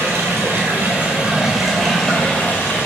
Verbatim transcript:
(no speech)